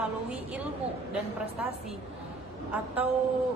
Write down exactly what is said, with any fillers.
melalui ilmu dan prestasi atau